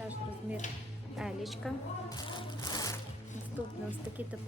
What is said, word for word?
Теж розмір елічка. Наступне ось такі